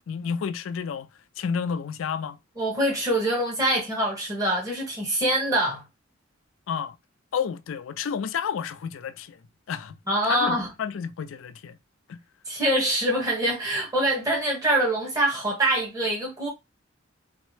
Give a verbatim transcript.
你你会吃这种清蒸的龙虾吗？我会吃，我觉得龙虾也挺好吃的，就是挺鲜的。啊，哦，对，我吃龙虾我是会觉得甜，看着啊，看着就会觉得甜。确实，我感觉我感觉但那这儿的龙虾好大一个，一个锅